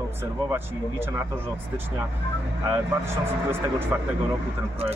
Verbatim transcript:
obserwować i liczę na to, że od stycznia dwa tysiące dwudziestego czwartego roku ten projekt